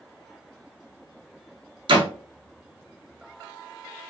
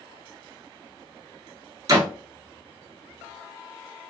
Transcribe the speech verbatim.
(no speech)